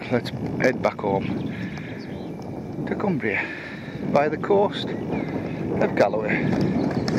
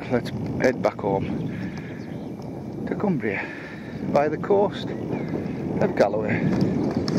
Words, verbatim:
Let's head back home to Cumbria by the coast of Galloway.